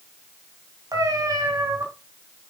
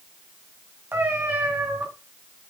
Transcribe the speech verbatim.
(no speech)